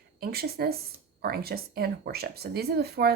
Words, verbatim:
anxiousness or anxious and worship. So these are the four